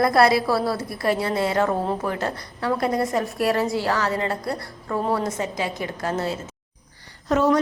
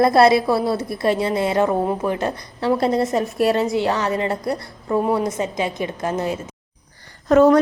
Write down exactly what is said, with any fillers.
എല്ലാ കാര്യമൊക്കെ ഒന്ന് ഒതുക്കി കഴിഞ്ഞാൽ നേരെ റൂമിൽ പോയിട്ട് നമുക്ക് എന്തെങ്കിലും സെൽഫ് കെയറും ചെയ്യാം. അതിനിടക്ക് റൂം ഒന്ന് സെറ്റാക്കി എടുക്കാമെന്ന് കരുതി. റൂമിൽ